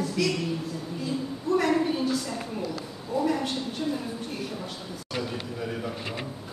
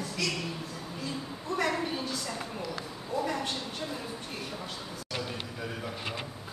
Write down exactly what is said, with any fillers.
Bir, bir, bu mənim birinci səhvim oldu. O mənim şəkilcə mən özümcə işə başladım.